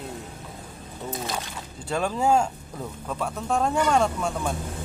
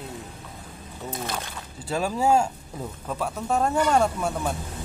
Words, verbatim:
Tuh, di dalamnya loh, bapak tentaranya mana teman-teman?